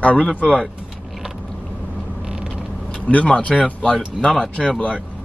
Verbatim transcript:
I really feel like this is my chance. Like, not my chance, but like